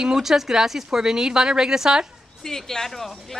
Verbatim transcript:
Y muchas gracias por venir. ¿Van a regresar? Sí, claro.